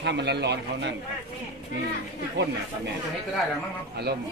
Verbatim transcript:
ถ้ามันร้อนๆเขานั่นครับอืมทุกคนนะแม่ให้ก็ได้แล้วมั้งอารมณ์